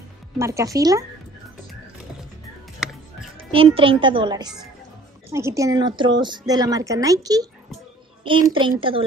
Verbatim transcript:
marcafila en treinta dólares. Aquí tienen otros de la marca Nike en treinta dólares.